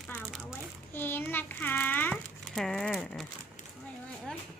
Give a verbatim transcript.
เปล่าเอาไว้เพ้นนะคะค่ะไว้ไว้ไว้